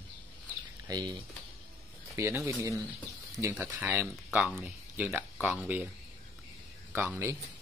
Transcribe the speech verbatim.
hay vì nó vì miền dừng thật hai con này dừng đặt con về còn đấy